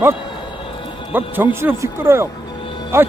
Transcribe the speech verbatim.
막, 막 정신없이 끌어요. 아,